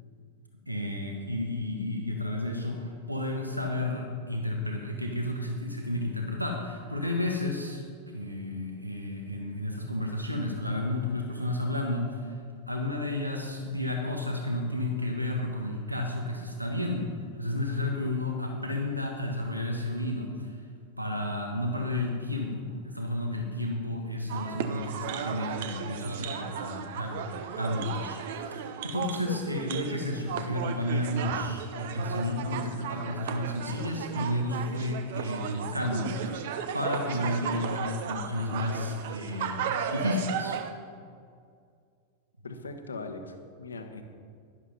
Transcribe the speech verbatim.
eh, y, y- y a través de eso poder saber interpre- qué, qué es lo que se, ti- se tiene que interpretar. Porque hay veces que eh, en, en estas conversaciones va a haber múltiples personas hablando, alguna de ellas dirá cosas que no tienen que ver con el caso que se está viendo. Entonces es necesario que uno aprenda a desarrollar ese oído para no perder el tiempo. Estamos hablando que el tiempo es nuestro mejor aliado para, para, para tratar de nosotros. Entonces, eh, tiene que ser eso, para Perfecto, Alex. Mira, eh,